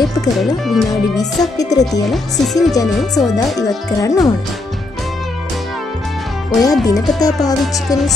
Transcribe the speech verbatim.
App කරලා විනාඩි විස්සක් විතර තියලා සිසිල් ජලයෙන් සෝදා ඉවත් කරන්න ඕන. ඔයා දිනපතා පාවිච්චි කරන